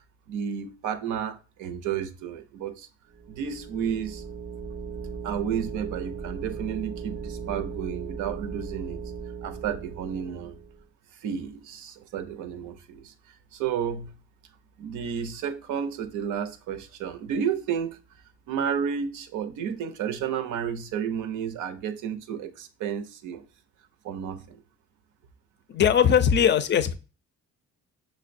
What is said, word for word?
the partner enjoys doing. But these ways are ways whereby you can definitely keep the spark going without losing it after the honeymoon phase. After the honeymoon phase. So the second to the last question: do you think marriage or do you think traditional marriage ceremonies are getting too expensive for nothing? They're obviously uh,